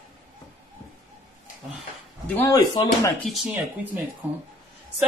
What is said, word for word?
The one wey follow my kitchen equipment come.